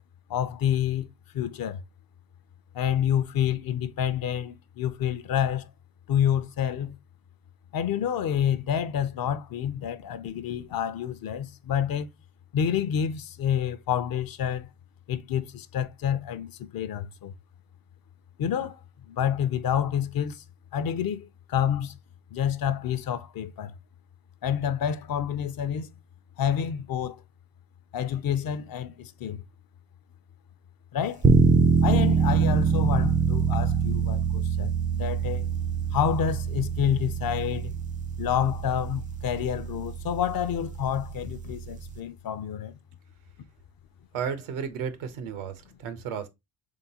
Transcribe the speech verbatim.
of the future, and you feel independent, you feel trust to yourself. And you know, eh, that does not mean that a degree are useless, but a degree gives a foundation, it gives structure and discipline also. You know, but without skills, a degree comes just a piece of paper. And the best combination is having both education and skill, right? I and I also want to ask you one question that uh, how does skill decide long term career growth? So what are your thoughts? Can you please explain from your end? Uh, it's a very great question you ask. Thanks for asking.